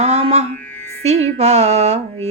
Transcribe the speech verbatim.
నమః శివాయ.